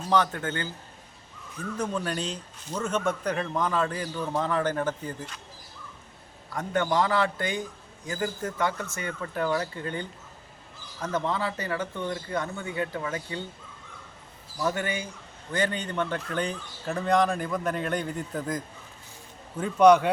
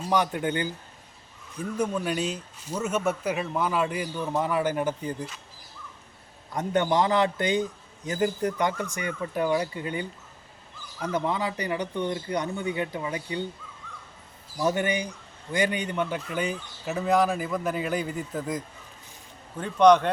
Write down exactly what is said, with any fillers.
அம்மா திடலில் இந்து முன்னணி முருக பக்தர்கள் மாநாடு என்று ஒரு மாநாடை நடத்தியது. அந்த மாநாட்டை எதிர்த்து தாக்கல் செய்யப்பட்ட வழக்குகளில் அந்த மாநாட்டை நடத்துவதற்கு அனுமதி கேட்ட வழக்கில் மதுரை உயர்நீதிமன்ற கிளை கடுமையான நிபந்தனைகளை விதித்தது. குறிப்பாக